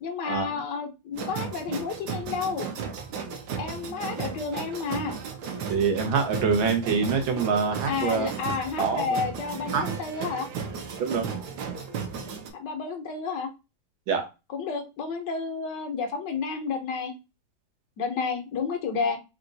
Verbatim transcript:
Nhưng mà à. có hát tại thành phố Hồ Chí Minh đâu. Em hát ở trường em mà. Thì em hát ở trường em thì nói chung là hát à, là à, hát tỏ về cho ba mươi tháng tư hả? Đúng rồi. ba mươi tháng tư hả? Dạ. Cũng được, ba mươi tháng tư giải phóng miền Nam đợt này. Đợt này đúng cái chủ đề.